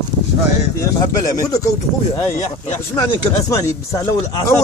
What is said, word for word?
هي مهبله من. نقول لك ولد خويا اسمعني اسمعني بس لو